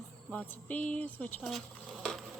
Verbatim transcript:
Lots of bees, which I